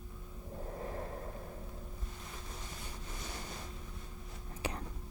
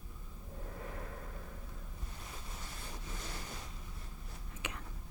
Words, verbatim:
Again,